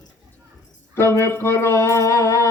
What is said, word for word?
તમે કરો